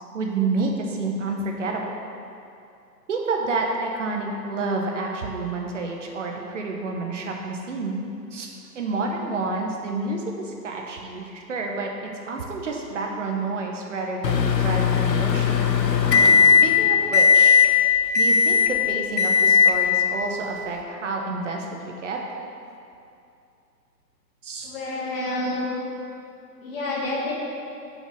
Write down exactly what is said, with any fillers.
would make a scene unforgettable. Think of that iconic Love Actually montage or the Pretty Woman shopping scene. In modern ones, the music is catchy, sure, but it's often just background noise rather than driving emotion. Speaking of which, do you think the pacing of the stories also affect how invested we get? Well, yeah, definitely.